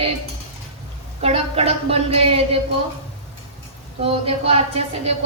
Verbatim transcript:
कड़क कड़क बन गए हैं देखो। तो देखो अच्छे से देखो।